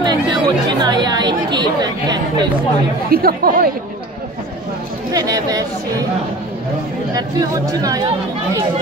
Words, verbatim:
Menő, hogy csináljál egy képet kettőt. Jaj! Ne nevessé! Mert ő hogy csinálja egy képet.